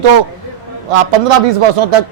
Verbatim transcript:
तो पंद्रह बीस वर्षों तक